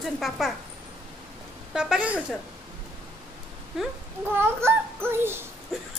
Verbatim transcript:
যেন পাপা পাপা কেন বলছ হুম